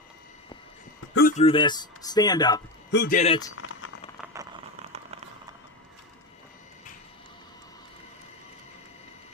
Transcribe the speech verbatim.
Who threw this? Stand up. Who did it?